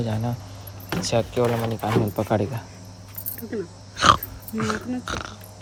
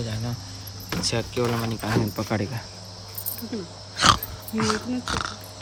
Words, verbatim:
जाना अच्छा केवल मनी कान पकड़ेगा